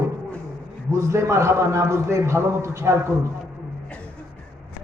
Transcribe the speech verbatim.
বুঝলে মারহাবা, না বুঝলে ভালো মতো খেয়াল করুন।